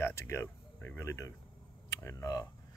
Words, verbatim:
got to go. They really do. And uh,